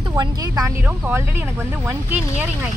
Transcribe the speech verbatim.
One K தாண்டிடும். இப்போ already எனக்கு வந்து ஒன் கே நியரிங் ஆகி